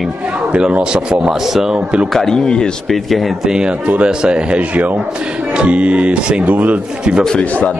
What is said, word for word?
pela nossa formação, pelo carinho e respeito que a gente tem a toda essa região, que sem dúvida tive a felicidade